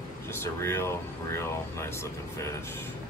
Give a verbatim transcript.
Just a real, real nice looking fish.